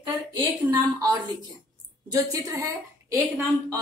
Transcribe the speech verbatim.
कर एक नाम और लिखें। जो चित्र है एक नाम